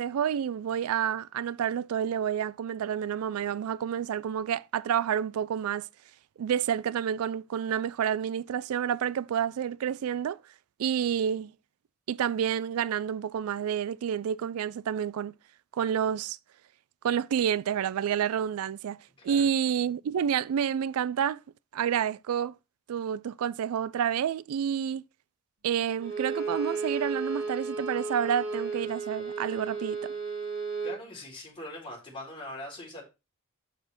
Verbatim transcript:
dejo y voy a anotarlo todo y le voy a comentar también a mamá y vamos a comenzar como que a trabajar un poco más de cerca también con, con una mejor administración, ¿verdad? Para que pueda seguir creciendo y, y también ganando un poco más de, de clientes y confianza también con, con los, con los clientes, ¿verdad? Valga la redundancia. Claro. Y, y genial, me, me encanta, agradezco tu- tus consejos otra vez y em, creo que podemos seguir hablando más tarde si te parece. Ahora tengo que ir a hacer algo rapidito. Claro que sí, sin problema. Te mando un abrazo, Isa.